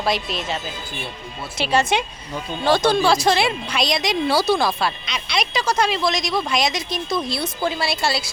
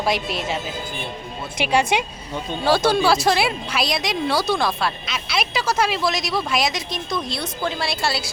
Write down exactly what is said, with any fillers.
সবাই পেয়ে যাবেন। ঠিক আছে, নতুন বছরের ভাইয়াদের নতুন অফার। আর আরেকটা কথা আমি বলে দিব, ভাইয়াদের কিন্তু হিউজ পরিমাণে কালেকশন